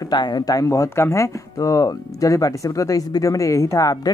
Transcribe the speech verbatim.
Time बहुत कम है, तो जल्दी पार्टिसिपेट करो। तो इस वीडियो में यही था अपडेट।